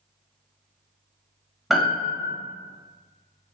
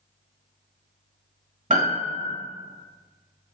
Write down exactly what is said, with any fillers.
(no speech)